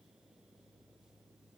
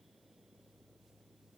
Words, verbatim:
(no speech)